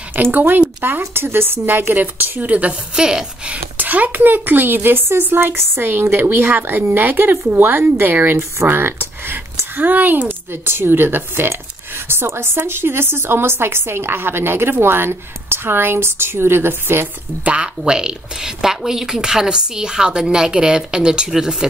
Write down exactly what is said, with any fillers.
And going back to this negative two to the fifth, technically this is like saying that we have a negative one there in front times the two to the fifth. So essentially this is almost like saying I have a negative one times two to the fifth that way. That way you can kind of see how the negative and the two to the fifth